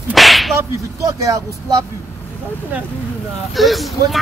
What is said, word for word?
If I slap you, if you talk, I will slap you. Something I do you now.